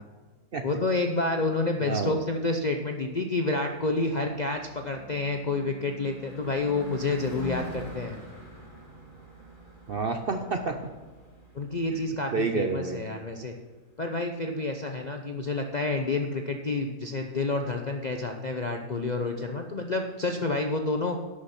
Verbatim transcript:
वो तो एक बार उन्होंने बेन स्टोक्स हाँ। ने भी तो स्टेटमेंट दी थी कि विराट कोहली हर कैच पकड़ते हैं, कोई विकेट लेते हैं, तो भाई वो मुझे जरूर याद करते हैं। हाँ। उनकी ये चीज काफी सही कह रहे हो फेमस है भाई। यार वैसे। पर भाई फिर भी ऐसा है ना कि मुझे लगता है इंडियन क्रिकेट की जिसे दिल और धड़कन कहे जाते हैं विराट कोहली और रोहित शर्मा, तो मतलब सच में भाई वो दोनों